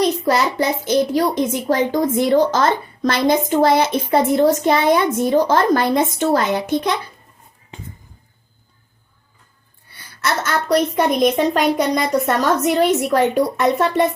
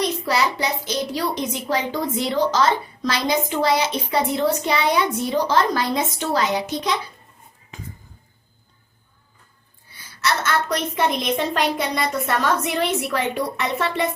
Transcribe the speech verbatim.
Square plus eight you is equal to zero और minus two आया, इसका zeros क्या आया, जीरो और माइनस टू आया, ठीक है। अब आपको इसका रिलेशन फाइंड करना है, तो सम of zero is equal to alpha plus